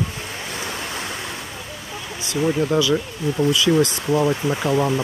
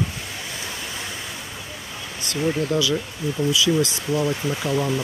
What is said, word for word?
Сегодня даже не получилось сплавать на калан.